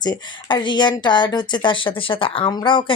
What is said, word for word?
আর Riyan tired হচ্ছে, তার সাথে সাথে আমরা ওকে